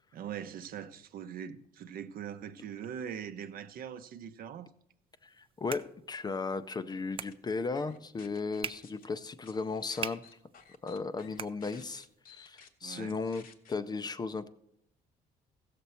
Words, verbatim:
Ah ouais, c'est ça, tu trouves les- toutes les couleurs que tu veux et des matières aussi différentes? Ouais, tu as, tu as du, du P L A, c'est c'est du plastique vraiment simple, euh, amidon de maïs. Ouais. Sinon, tu as des choses un